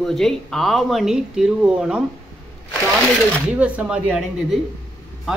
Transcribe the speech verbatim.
பூஜை ஆவணி திருவோணம் சுவாமிகள் ஜீவசமாதி அடைந்தது